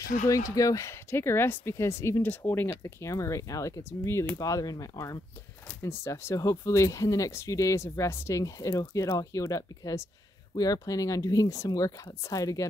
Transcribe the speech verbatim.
we're going to go take a rest because even just holding up the camera right now, like it's really bothering my arm and stuff. So hopefully in the next few days of resting, it'll get all healed up because we are planning on doing some work outside again